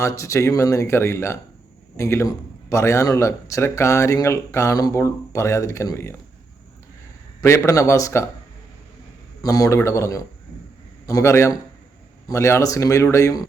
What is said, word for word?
Watch ചെയ്യുമെന്ന് എനിക്കറിയില്ല, എങ്കിലും പറയാനുള്ള ചില കാര്യങ്ങൾ കാണുമ്പോൾ പറയാതിരിക്കാൻ വയ്യ. പ്രിയപ്പെട്ട നവാസ്ക നമ്മോട് വിട പറഞ്ഞു. നമുക്കറിയാം, മലയാള സിനിമയിലൂടെയും